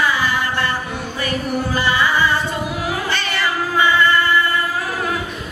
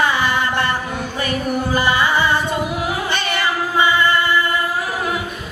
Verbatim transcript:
bằng tình lá